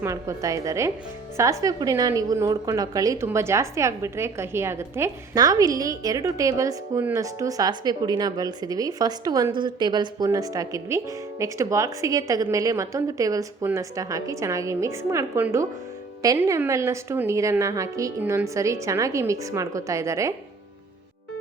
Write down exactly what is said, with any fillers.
ಮಾಡ್ಕೋತಾ ಇದ್ದಾರೆ. ಸಾಸಿವೆ ಪುಡಿನ ನೀವು ನೋಡ್ಕೊಂಡು ಹಾಕೊಳ್ಳಿ, ತುಂಬ ಜಾಸ್ತಿ ಆಗಿಬಿಟ್ರೆ ಕಹಿ ಆಗುತ್ತೆ. ನಾವಿಲ್ಲಿ ಎರಡು ಟೇಬಲ್ ಸ್ಪೂನ್ನಷ್ಟು ಸಾಸಿವೆ ಪುಡಿನ ಬಳಸಿದ್ವಿ. ಫಸ್ಟ್ ಒಂದು ಟೇಬಲ್ ಸ್ಪೂನ್ನಷ್ಟು ಹಾಕಿದ್ವಿ, ನೆಕ್ಸ್ಟ್ ಬಾಕ್ಸಿಗೆ ತೆಗೆದ್ಮೇಲೆ ಮತ್ತೊಂದು ಟೇಬಲ್ ಸ್ಪೂನ್ನಷ್ಟು ಹಾಕಿ ಚೆನ್ನಾಗಿ ಮಿಕ್ಸ್ ಮಾಡಿಕೊಂಡು ಟೆನ್ ಎಮ್ ಎಲ್ನಷ್ಟು ನೀರನ್ನು ಹಾಕಿ ಇನ್ನೊಂದು ಸರಿ ಚೆನ್ನಾಗಿ ಮಿಕ್ಸ್ ಮಾಡ್ಕೋತಾ ಇದ್ದಾರೆ.